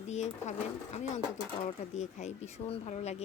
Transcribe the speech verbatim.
দিয়ে খাবেন। আমি অন্তত পরোটা দিয়ে খাই, ভীষণ ভালো লাগে।